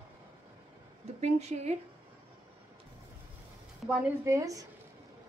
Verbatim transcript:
the pink shade. One is this,